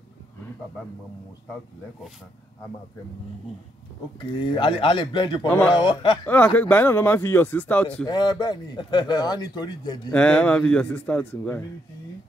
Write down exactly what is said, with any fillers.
ní bàbá mi máa mu stout lẹ́kọ̀ọ̀kan a máa fẹ́ mu bú. ok a lè blend pọ̀ mọ́ra wọn. ìgbà náà ló máa fi yọ̀ sí stout. ẹ bẹ́ẹ̀ ni a nítorí jẹ̀dí. ẹ máa fi yọ̀ sí stout.